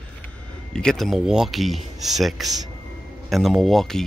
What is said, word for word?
You get the Milwaukee six and the Milwaukee